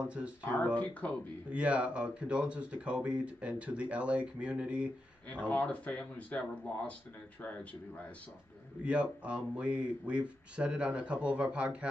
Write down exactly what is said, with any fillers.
condolences to R P Kobe. Yeah, uh, condolences to Kobe and to the L A community. And um, all the families that were lost in that tragedy last Sunday. Yep, um, we, we've said it on a couple of our podcasts.